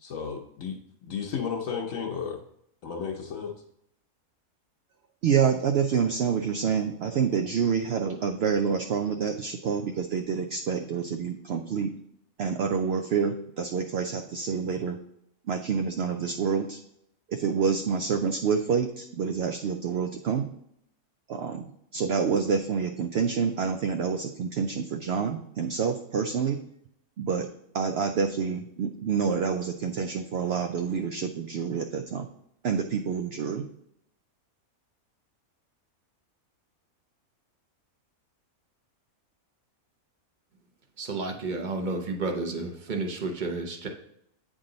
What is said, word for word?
So do you, do you see what I'm saying, King, or am I making sense? Yeah, I definitely understand what you're saying. I think that jury had a, a very large problem with that, Chappelle, because they did expect there to be complete and utter warfare. That's why Christ had to say later, my kingdom is not of this world. If it was, my servants would fight, but it's actually of the world to come. Um, so that was definitely a contention. I don't think that that was a contention for John himself personally, but I, I definitely know that that was a contention for a lot of the leadership of jury at that time and the people of jury. Salakia, I don't know if you brothers have finished with your